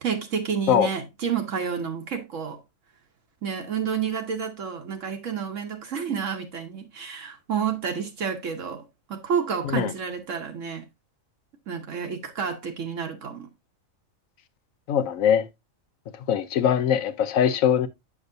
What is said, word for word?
定期的にそね、ジム通うのも結構、ね、運動苦手だとなんか行くのめんどくさいなみたいに思ったりしちゃうけど、まあ、効果をう。感じね。られたらね、なんかいや行くかって気になるかも。そうだね。特に一番ね、やっぱ最初